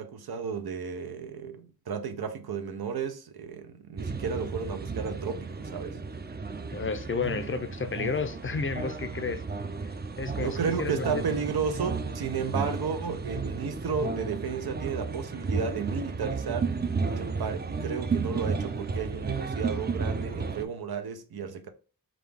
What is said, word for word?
acusado de trata y tráfico de menores, eh, ni siquiera lo fueron a buscar al trópico, ¿sabes? Es que bueno, el trópico está peligroso también, ¿vos qué crees? Es como Yo si creo que está una... peligroso, sin embargo, el ministro de Defensa tiene la posibilidad de militarizar Chapare, y creo que no lo ha hecho porque hay un negociado grande entre Evo Morales y Arce